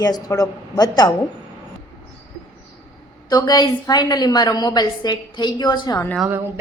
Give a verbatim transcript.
ઇતિહાસ થોડોક બતાવું. તો ગાઈઝ ફાઇનલી મારો મોબાઈલ સેટ થઈ ગયો છે અને હવે હું